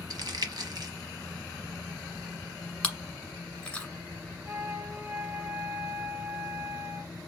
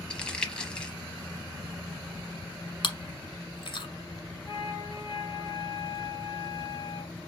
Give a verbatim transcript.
(no speech)